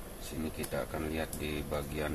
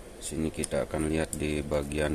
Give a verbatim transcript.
Sini kita akan lihat di bagian